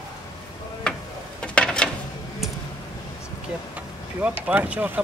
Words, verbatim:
Essa aqui é a pior parte, é o